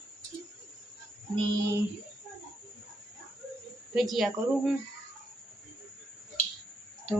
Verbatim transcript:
ને ભજીયા કરું હું તો